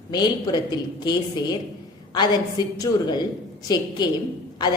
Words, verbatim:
மேல்புறத்தில் கேசேர், அதன் சிற்றூர்கள் செக்கேம், அதன்